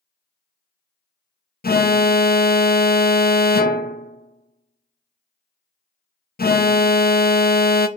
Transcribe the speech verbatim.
(no speech)